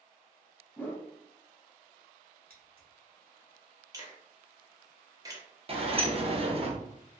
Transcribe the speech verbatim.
(no speech)